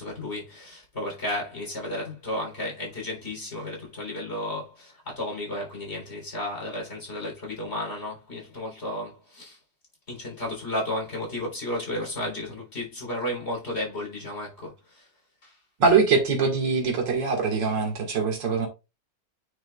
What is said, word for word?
per lui, proprio perché inizia a vedere tutto, anche è intelligentissimo, vede tutto a livello atomico e quindi niente, inizia ad avere senso della sua vita umana, no? Quindi è tutto molto incentrato sul lato anche emotivo e psicologico dei personaggi, che sono tutti supereroi molto deboli, diciamo, ecco. Ma lui che tipo di, di poteri ha praticamente? Cioè questa cosa...